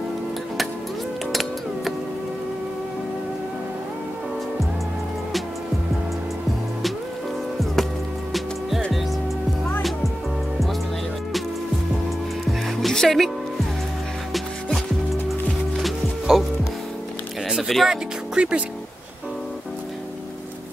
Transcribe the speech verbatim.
There it is. Must be later. Would you say to me? Oh. Gonna end the video. Subscribe to Creepers.